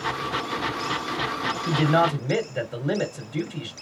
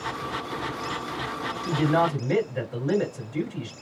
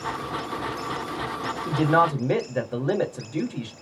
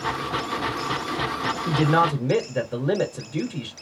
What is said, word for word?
He did not admit that the limits of duty